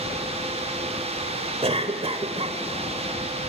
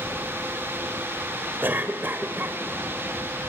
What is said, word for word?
(no speech)